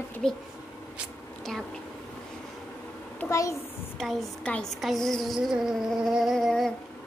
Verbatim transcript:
फिर भी क्या। तो गाइस गाइस गाइस गाइस